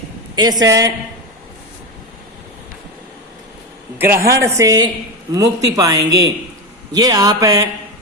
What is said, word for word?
इस ग्रहण से मुक्ति पाएंगे। ये आप